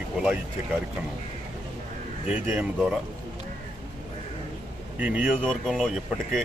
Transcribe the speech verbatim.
కులా ఇచ్చే కార్యక్రమం జేజేఎం ద్వారా ఈ నియోజకవర్గంలో ఇప్పటికే